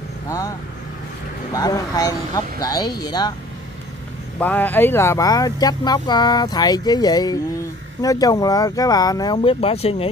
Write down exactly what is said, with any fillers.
Đó. Bà dạ. than khóc kể vậy đó. Bà ấy là bà trách móc thầy chứ gì. Ừ. Nói chung là cái bà này không biết bà suy nghĩ